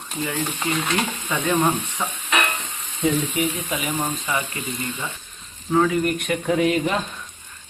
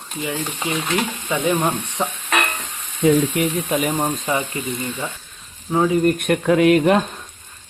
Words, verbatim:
ಎರಡು K G ತಲೆ ಮಾಂಸ ಎರಡು ಕೆ ಜಿ ತಲೆ ಮಾಂಸ ಹಾಕಿದ್ದೀನಿ. ಈಗ ನೋಡಿ ವೀಕ್ಷಕರೇ, ಈಗ